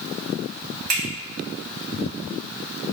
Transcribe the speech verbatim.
(no speech)